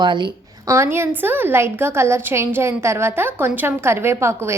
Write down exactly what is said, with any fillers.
onions లైట్గా colour change అయిన తర్వాత కొంచెం కరివేపాకు